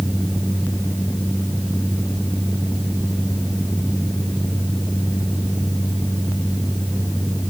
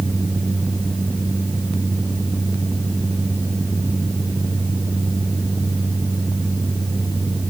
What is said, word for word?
(no speech)